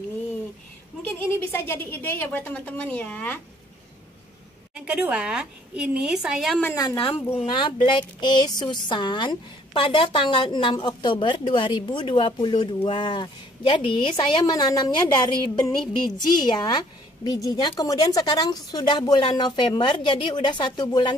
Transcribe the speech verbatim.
Nih, mungkin ini bisa jadi ide ya buat teman-teman ya. Yang kedua, ini saya menanam bunga Black A Susan pada tanggal enam Oktober dua ribu dua puluh dua. Jadi saya menanamnya dari benih biji ya, bijinya. Kemudian sekarang sudah bulan November, jadi udah satu bulan